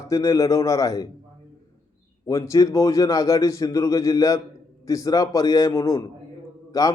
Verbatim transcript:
ताकदीने लढवणार आहे। वंचित बहुजन आघाडी सिंधुदुर्ग जिल्ह्यात तिसरा पर्याय म्हणून काम